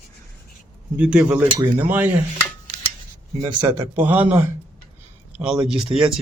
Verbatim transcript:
Біди великої немає, не все так погано, але дістається